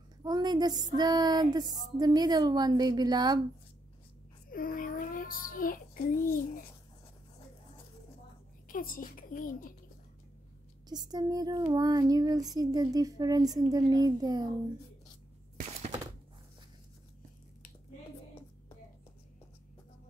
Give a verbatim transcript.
Only this the this the middle one, baby love. No, I want to see it green. I can't see green anymore. Just the middle one. You will see the difference in the middle.